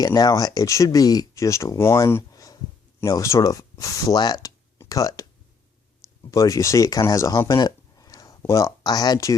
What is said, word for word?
Now it should be just one, you know, sort of flat cut, but as you see, it kind of has a hump in it. Well, I had to